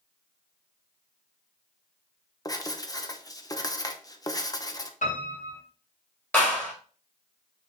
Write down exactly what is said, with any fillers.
(no speech)